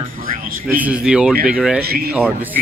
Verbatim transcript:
This is the old Big Red, or this is